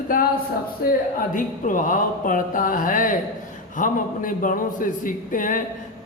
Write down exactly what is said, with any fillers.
का सबसे अधिक प्रभाव पड़ता है। हम अपने बड़ों से सीखते हैं